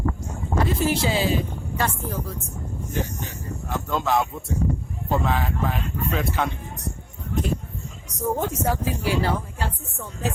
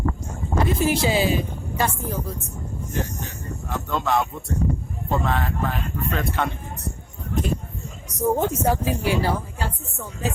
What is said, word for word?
Have you finished uh, casting your vote? Yeah, yeah, yeah. I've done my voting for my, my preferred candidate. Okay. So what is happening here now? I can see some